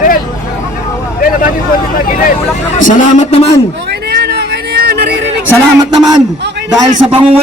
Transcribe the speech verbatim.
Salamat naman. Okay na yan, okay na yan. Naririnig. Salamat naman. Dahil sa pangungulit.